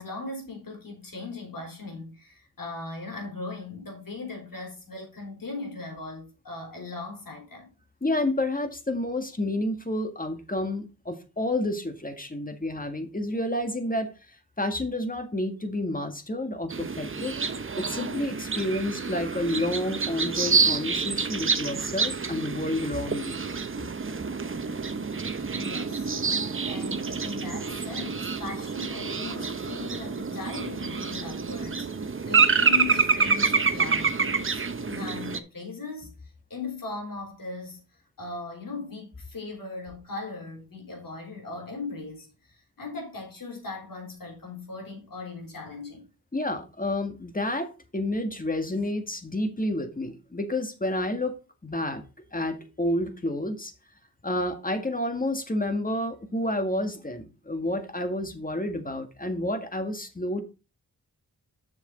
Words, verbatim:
As long as people keep changing, questioning, uh, you know, and growing, the way their dress will continue to evolve uh, alongside them. Yeah, and perhaps the most meaningful outcome of all this reflection that we're having is realizing that fashion does not need to be mastered or perfected. It's simply experienced like a long, ongoing conversation with yourself and the world around you. Yes, and in that sense, fashion almost feel like a diary written by words, painting the frames of life, and the places in the form of this, uh, you know, we favored or colored, we avoided or embraced, and the textures that once felt comforting or even challenging. Yeah, um, that image resonates deeply with me because when I look back at old clothes, uh, I can almost remember who I was then, what I was worried about, and what I was slow